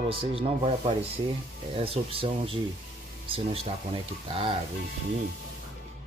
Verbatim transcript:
Vocês não vai aparecer essa opção de você não estar conectado, enfim.